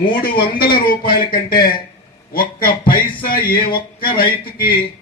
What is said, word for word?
మూడు వందల రూపాయల కంటే ఒక్క పైసా ఏ ఒక్క రైతుకి